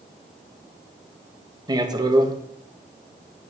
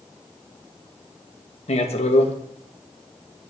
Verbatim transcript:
Venga, hasta luego.